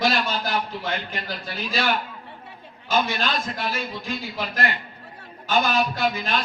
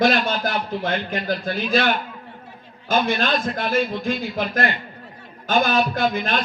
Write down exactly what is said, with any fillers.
बोला माता अब तू महल के अंदर चली जा, अब विनाश काले बुद्धि नहीं पड़ते, अब आपका विनाश